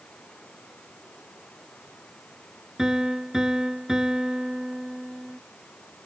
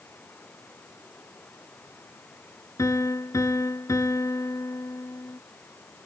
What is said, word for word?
(no speech)